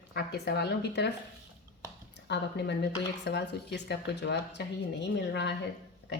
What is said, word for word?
आपके सवालों की तरफ। आप अपने मन में कोई एक सवाल सोचिए, इसका आपको जवाब चाहिए, नहीं मिल रहा है,